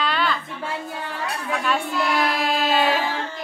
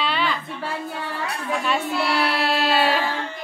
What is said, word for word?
Terima kasih banyak. Terima kasih.